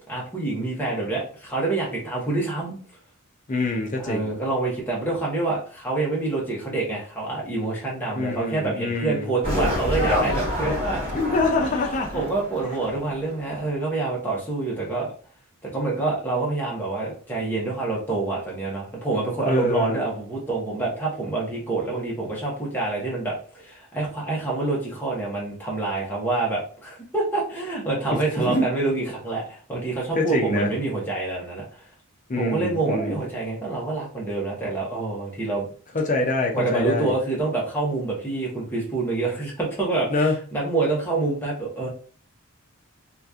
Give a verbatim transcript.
อ่ะผู้หญิงมีแฟนแบบเนี้ยเขาจะไม่อยากติดตามคุณด้วยซ้ำ อืมก็เอจริงอก็ลองไปคิดแต่ด้วยความที่ว่าเขายังไม่มีโลจิกเขาเด็กไงเขาอ่ะอีโมชันอืนำเลยมเขาแค่แบบอืเห็นเพื่อนมโพสต์ทุกวันเขาก็อยากให้แบบเพื่อนว่าผมก็ปวดหัวทุกวันเรื่องนี้เออก็พยายามมาต่อสู้อยู่แต่ก็ แต่ก็เหมือนก็เราก็พยายามแบบว่าใจเย็นด้วยความเราโตกว่าตอนเนี้ยเนาะแล้วผมอะเป็นคนเออารมณ์ร้อนด้วยอะผมพูดตรงผมแบบถ้าผมบางทีโกรธแล้วบางทีผมก็ชอบพูดจาอะไรที่มันแบบไอ้ควไอ้คำว่า logical เนี่ยมันทำลายครับว่าแบบมันทำให้ทะเลาะกันไม่รู้กี่ครั้งแหละบางทีเขาชอบก็พูดจริงผมเหมือนะนไม่มีหัวใจอะไรแบบนั้นนะอืผมมก็เลยงงอืว่าไม่มมีหัวใจไงก็เราก็รักเหมือนเดิมนะแต่เราเออบางทีเราเข้าใจได้กว่าเข้าจะใจมารู้ได้ตัวก็คือต้องแบบเข้ามุมแบบที่คุณคริสพูดเมื่อกี้ครับต้องแบบเนอะ นักมวยต้องเข้ามุมแป๊บแบบเออ